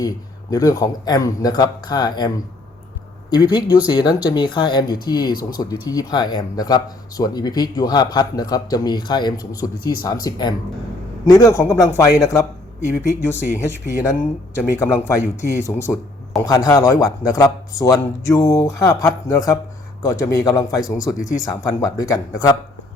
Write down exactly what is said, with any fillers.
ในเรื่องของแอมป์นะครับค่าแอมป์ อี วี พี ยู สี่ นั้นจะมีค่าแอมป์อยู่ที่สูงสุดอยู่ที่ยี่สิบห้าแอมป์นะครับส่วน อี วี พี ยู ห้า พัดนะครับจะมีค่าแอมป์สูงสุดอยู่ที่สามสิบแอมป์ในเรื่องของกำลังไฟนะครับ อี วี พี ยู สี่ เอช พี นั้นจะมีกำลังไฟอยู่ที่สูงสุด สองพันห้าร้อย วัตต์นะครับส่วน ยู ห้า พัดนะครับก็จะมีกำลังไฟสูงสุดอยู่ที่ สามพัน วัตต์ด้วยกันนะครับ